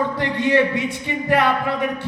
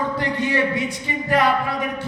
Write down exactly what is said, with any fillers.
করতে গিয়ে বীজ কিনতে আপনাদের